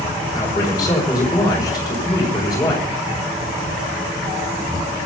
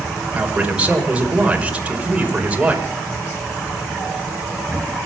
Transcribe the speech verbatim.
Alfred himself was obliged to flee for his life.